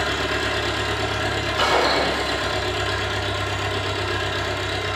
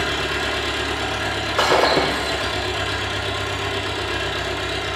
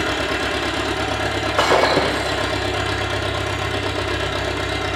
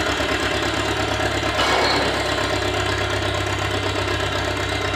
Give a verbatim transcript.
(no speech)